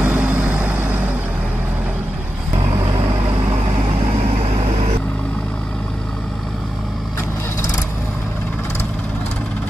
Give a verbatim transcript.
(no speech)